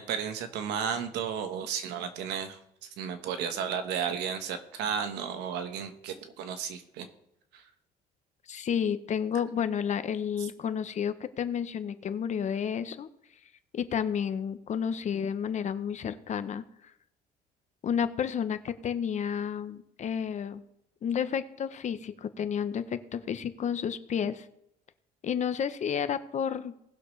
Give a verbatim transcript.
experiencia tomando o si no la tienes, me podrías hablar de alguien cercano o alguien que tú conociste. Sí, tengo, bueno, la- el conocido que te mencioné que murió de eso y también conocí de manera muy cercana una persona que tenía eh, un defecto físico, tenía un defecto físico en sus pies y no sé si era por